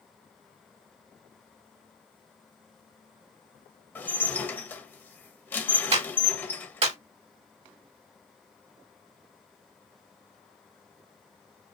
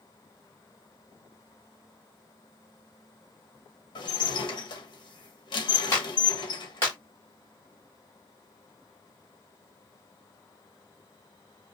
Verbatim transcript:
(no speech)